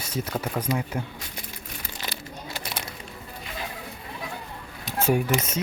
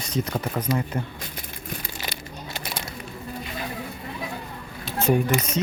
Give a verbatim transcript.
Сітка така, знаєте. Це йде сітка.